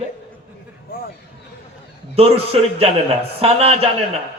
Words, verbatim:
দরুদ শরীফ জানে না, সানা জানে না,